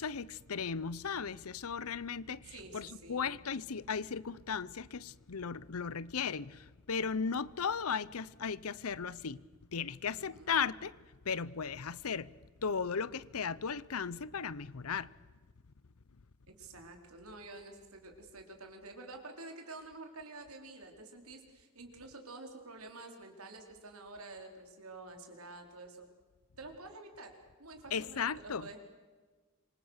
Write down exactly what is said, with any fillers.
extremos, ¿sabes? Eso realmente, sí, por sí, supuesto, sí. Hay, hay circunstancias que lo, lo requieren, pero no todo hay que, hay que hacerlo así. Tienes que aceptarte, pero puedes hacer todo lo que esté a tu alcance para mejorar. Exacto, no, yo en eso estoy, estoy totalmente de acuerdo. Aparte de que te da una mejor calidad de vida, te sentís incluso todos esos problemas mentales que están ahora de depresión, ansiedad, todo eso, te los puedes evitar muy fácilmente. Exacto.